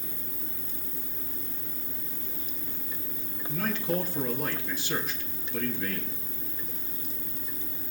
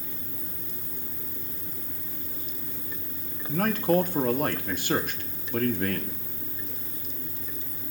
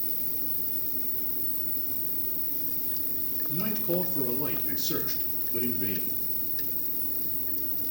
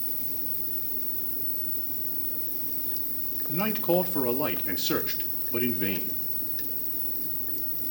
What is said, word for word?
The knight called for a light and searched, but in vain.